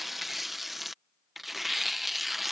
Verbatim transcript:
(no speech)